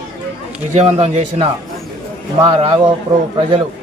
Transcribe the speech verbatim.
విజయవంతం చేసిన మా రాఘవపురం ప్రజలు